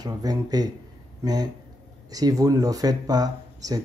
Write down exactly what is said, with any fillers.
Ven pe me si vun lo fet pa se